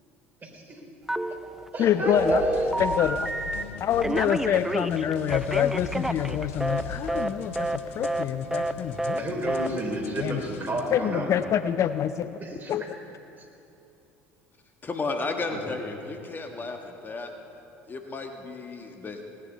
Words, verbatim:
Dude, Glenn, thanks, brother. I was going to say a comment earlier, but I listened to your voice and I'm like, I don't know if that's appropriate, if that's kind of Who knows in the difference of coffee? I fucking got myself. Come on, I gotta tell you, you can't laugh at that. It might be that